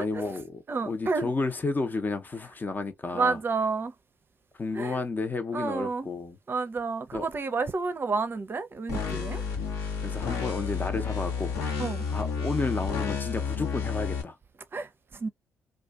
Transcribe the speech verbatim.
아니 뭐 어. 어디 적을 새도 없이 그냥 훅훅 지나가니까 맞아. 궁금한데 해보기는 어, 어렵고. 맞아. 그거 되게 맛있어 보이는 거 많은데? 음식중에? 그래서 한 번 언제 날을 잡아갖고 어. 아 오늘 나오는 건 진짜 무조건 해봐야겠다.